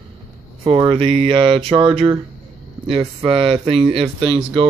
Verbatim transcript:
for the uh, charger if uh, thing if things go